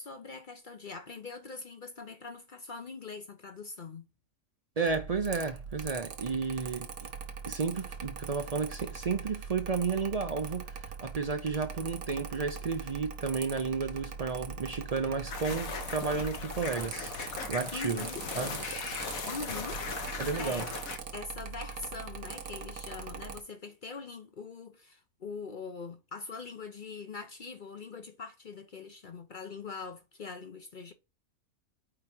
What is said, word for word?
sobre a questão de aprender outras línguas também para não ficar só no inglês na tradução. É, pois é, pois é. E sempre, o que eu tava falando é que se- sempre foi pra mim a língua-alvo, apesar que já por um tempo já escrevi também na língua do espanhol mexicano, mas com trabalhando com colegas nativos, tá? É bem legal. Essa versão, né, que eles chamam, né? Você verter o, lin- o, o, o- a sua língua de nativo ou língua de partida que eles chamam para a língua-alvo, que é a língua estrangeira.